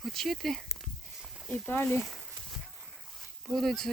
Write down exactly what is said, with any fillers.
відпочити і далі будуть